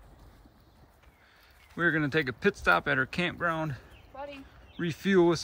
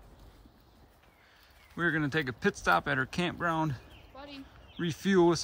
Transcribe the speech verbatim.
We're gonna take a pit stop at our campground, Buddy. refuel with